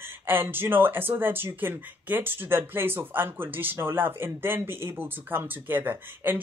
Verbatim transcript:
And, you know, so that you can get to that place of unconditional love and then be able to come together. And